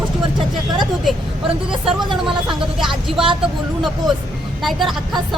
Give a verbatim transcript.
गोष्टीवर चर्चा करत होते, परंतु ते सर्वजण मला सांगत होते अजिबात बोलू नकोस, नाहीतर अख्खा